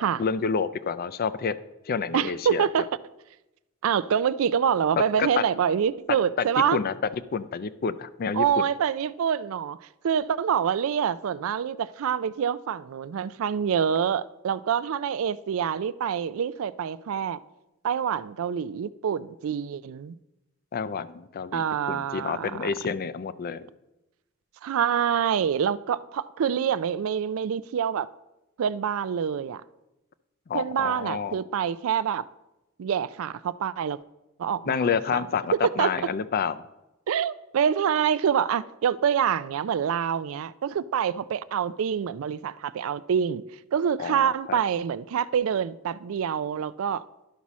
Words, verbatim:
ค่ะเรื่องยุโรปดีกว่าเราชอบประเทศเที่ยวไหนในเอเชียครับอ้าวก็เมื่อกี้ก็บอกแล้วว่าก็ไปประเทศก็ตัดไหนบ่อยที่ตัดสุดตัดใช่ปะ ญี่ปุ่นนะตัดญี่ปุ่นตัดญี่ปุ่นอะไม่เอาโอ้ญี่ปุ่นยแต่ญี่ปุ่นเนาะคือต้องบอกว่าลี่อ่ะส่วนมากลี่จะข้ามไปเที่ยวฝั่งนู้นค่อนข้างเยอะแล้วก็ถ้าในเอเชียลี่ไปลี่เคยไปแค่ไต้หวันเกาหลีญี่ปุ่นจีนไต้หวันเกาหอ่ลีญี่ปุ่นจีนาอ๋อเป็นเอเชียเหนือหมดเลยใช่แล้วก็เพราะคือลี่อ่ะไม่ไม่ไม่ได้เที่ยวแบบเพื่อนบ้านเลยอ่ะอ๋เพื่อนบ้านอ่ะอคือไปแค่แบบแหย่ขาเข้าไปแล้วก็ออกนั่งเรือมาข้ามฝั่งแล้วกลับมาอย่างนั้นหรือเปล่าไม่ใช่คือแบบอ่ะยกตัวอย่างเงี้ยเหมือนลาวเงี้ยก็คือไปเพราะไปเอาติ้งเหมือนบริษัทพาไปเอาติ้งก็คืออ๋อข้ามไปครับเหมือนแค่ไปเดินแป๊บเดียวแล้วก็